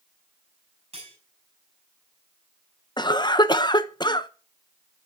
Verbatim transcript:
(no speech)